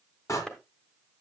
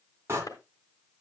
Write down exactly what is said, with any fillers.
(no speech)